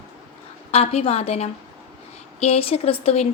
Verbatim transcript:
അഭിവാദനം. യേശുക്രിസ്തുവിൻ്റെ